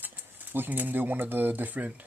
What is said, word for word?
looking into one of the different